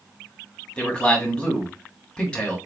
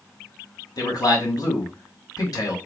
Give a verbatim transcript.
They were clad in blue, pigtail,